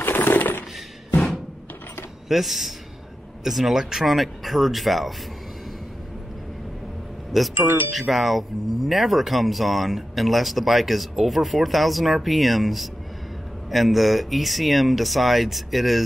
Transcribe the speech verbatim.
This is an electronic purge valve. This purge valve never comes on unless the bike is over four thousand R P Ms and the E C M decides it is